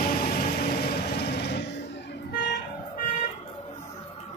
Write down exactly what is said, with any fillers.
(no speech)